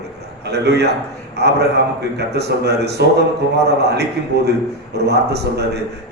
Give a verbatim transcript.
அல்லேலூயா. ஆபிரகாமுக்கு கர்த்தர் சொல்றாரு, சோதோம் குமாராவை அழிக்கும் போது ஒரு வார்த்தை சொல்றாரு,